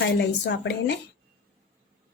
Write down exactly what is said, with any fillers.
ખાઈ લઈશું આપણે એને.